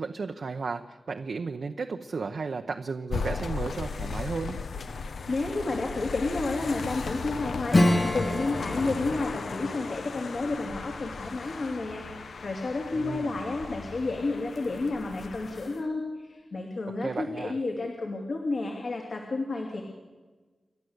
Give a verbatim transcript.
Vẫn chưa được hài hòa, bạn nghĩ mình nên tiếp tục sửa hay là tạm dừng rồi vẽ tranh mới cho thoải mái hơn? Nếu như mà đã thử chỉnh rồi á, mà tranh vẫn chưa hài hòa thì bạn nên tạm dừng nha và chuyển sang vẽ cái tranh mới để bạn óc mình thoải mái hơn nè. Rồi sau đó khi quay lại á, bạn sẽ dễ nhận ra cái điểm nào mà bạn cần sửa hơn. Bạn thường Ok á thích bạn vẽ nha. nhiều tranh cùng một lúc nè hay là tập trung hoàn thiện